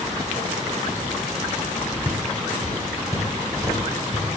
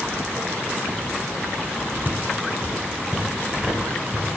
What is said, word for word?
(no speech)